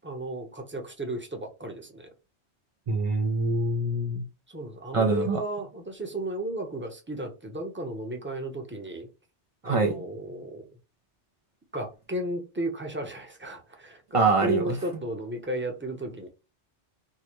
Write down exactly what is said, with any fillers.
あの、活躍してる人ばっかりですね。うーん。そうなんです。ああ、の映画、だから、私その音楽が好きだって、なんかの飲み会の時に、あの、はい。学研っていう会社あるじゃないですか。学ああ、あり研のます。人と飲み会やってる時に、